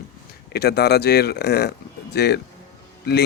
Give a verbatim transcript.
এটা দারাজের যে